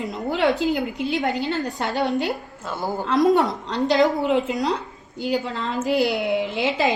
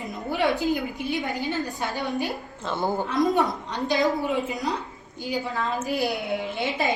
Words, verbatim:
ஊற வச்சு நீங்கள் இப்படி கிள்ளி பார்த்தீங்கன்னா அந்த சதை வந்து அமுங்கணும், அந்த அளவுக்கு ஊற வச்சிடணும். இது இப்போ நான் வந்து லேட்டாக